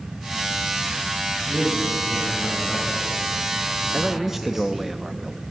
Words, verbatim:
As I reach the doorway of our building,